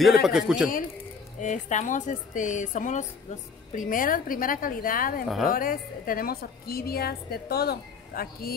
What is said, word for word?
Dígale para que escuchen. Estamos, este, somos los, los primeros, primera calidad en Ajá. flores. Tenemos orquídeas, de todo. Aquí